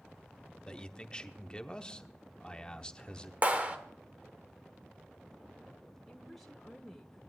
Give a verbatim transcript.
that you think she can give us? I asked hesitant. In person only.